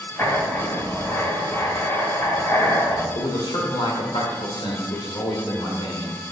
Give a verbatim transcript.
It was a certain lack of practical sense which has always been my bane.